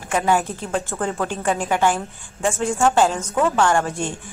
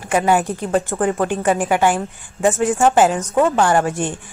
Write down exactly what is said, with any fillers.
करना है, क्योंकि बच्चों को रिपोर्टिंग करने का टाइम दस बजे था, पेरेंट्स को बारह बजे।